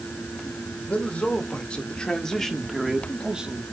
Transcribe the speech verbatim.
Then the zoophytes of the transition period also